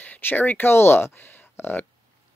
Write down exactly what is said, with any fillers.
Cherry Cola. Uh,